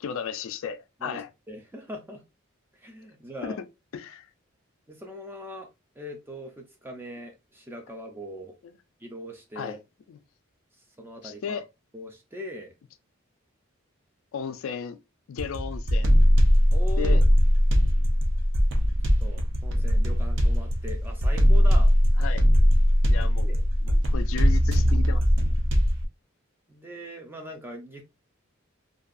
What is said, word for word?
肝試しして、はい。じゃあ、でそのまま、えっと、ふつかめ、白川郷移動して、はい、そのあたりからこうして、温泉、下呂温泉。おで、ちょっと温泉、旅館泊まって、あ、最高だ。はい。いや、もう、もうこれ充実してきてます。で、まあなんか、